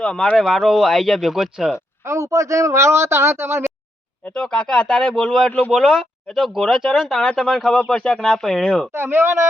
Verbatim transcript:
તો અમારે વારો આઈ જાય ભેગો જ છે. હવે ઉપર જઈને વારો આ તાણા તમારે એ તો કાકા અત્યારે બોલવા એટલું બોલો. એ તો ગોરો ચરણ તાણા તમને ખબર પડશે કે ના પહેણ્યો તમે